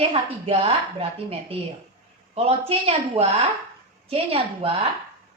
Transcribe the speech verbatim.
H tiga berarti metil. Kalau C-nya dua, C-nya dua,